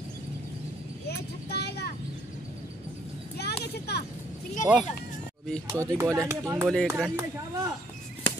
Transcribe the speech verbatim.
ये छक्का आएगा, ये आगे छक्का, सिंगल ले लो। अभी चौथी बॉल है, तीन बॉल एक रन।